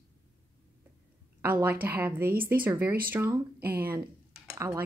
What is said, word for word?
I like to have these. These are very strong, and I like